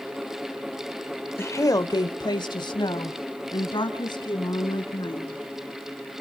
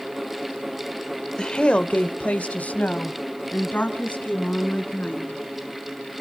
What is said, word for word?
The hail gave place to snow, and darkness came on like night.